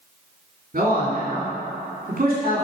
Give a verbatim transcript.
Go on now. To push out